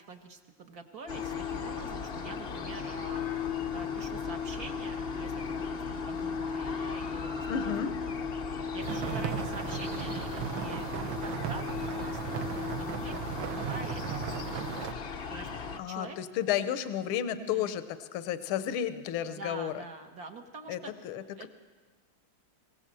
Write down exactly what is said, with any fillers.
психологически подготовить таким образом, что я, например, пишу сообщение, если это Мгм. я пишу заранее сообщение, и А, то человек. есть ты даешь ему время тоже, так сказать, созреть для Да, разговора. да, да. Ну, потому что Это г это г